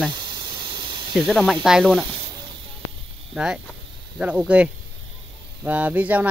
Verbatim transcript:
này. Xịt rất là mạnh tay luôn ạ. Đấy, rất là ok. Và video này